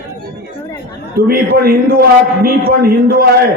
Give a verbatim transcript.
तुम्ही पण हिंदू आहात, मी पण हिंदू आहे.